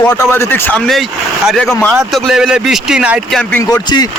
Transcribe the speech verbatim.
Water পার্কের ঠিক সামনেই আর এরকম মারাত্মক লেভেলের বৃষ্টি নাইট ক্যাম্পিং করছি।